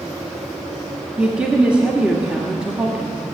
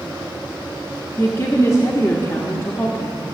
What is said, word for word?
He had given his heavier counter to Holden.